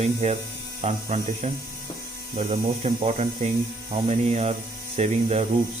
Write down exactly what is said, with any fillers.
doing hair transplantation, but the most important thing, how many are saving the roots.